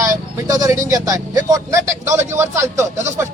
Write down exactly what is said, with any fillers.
मिटरचं reading घेताय हे कोटना टेक्नॉलॉजीवर चालतं त्याचं स्पष्ट